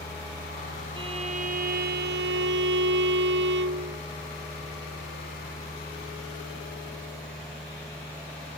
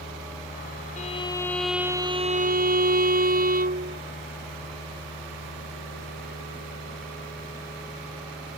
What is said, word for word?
(no speech)